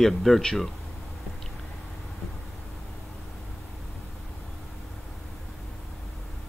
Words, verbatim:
a virtue.